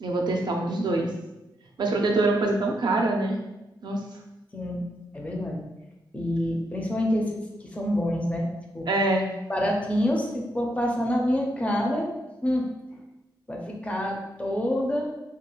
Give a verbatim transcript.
Eu vou testar um dos dois. Mas protetor é uma coisa tão cara, né? Nossa. Sim, é verdade. E principalmente esses que são bons, né? Tipo, É, baratinhos, se for passar na minha cara, hum, vai ficar toda